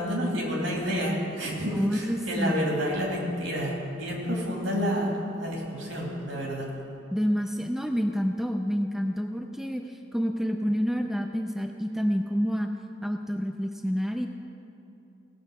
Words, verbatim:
No nos llegó la idea de la verdad y la mentira. Y es profunda la, la discusión, la verdad. Demasiado, no, y me encantó, me encantó porque como que lo pone una verdad a pensar y también como a, a autorreflexionar y